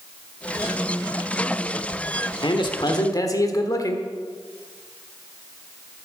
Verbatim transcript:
And as pleasant as he is good looking.